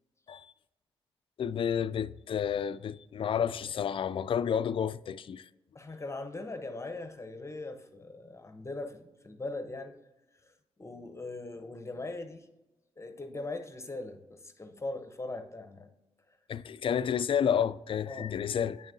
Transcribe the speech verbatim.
ب... بت... بت... ما اعرفش الصراحه، هما كانوا بيقعدوا جوه في التكييف. احنا كان عندنا جمعية خيرية في عندنا في في البلد يعني. و- آه، والجمعية دي كانت جمعية رسالة، بس كان فرع الفرع بتاعنا يعني. ك- كانت رساله، اه كانت اه. رساله.